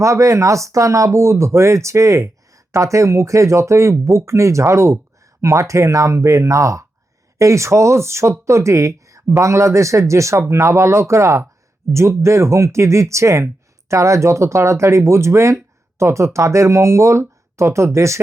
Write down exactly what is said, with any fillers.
ভাবে নাস্তানাবুদ হয়েছে তাতে মুখে যতই বুকনি ঝাড়ুক মাঠে নামবে না। এই সহজ সত্যটি বাংলাদেশের যেসব নাবালকরা যুদ্ধের হুমকি দিচ্ছেন তারা যত তাড়াতাড়ি বুঝবেন তত তাদের মঙ্গল, তত দেশে